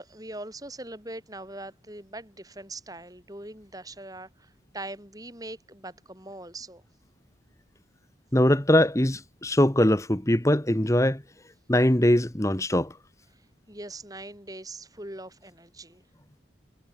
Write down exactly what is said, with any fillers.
We also celebrate Navaratri but different style. During Dashara time, we make Batkama also. Navratra is so colorful. People enjoy nine days non-stop. Yes, nine days full of energy.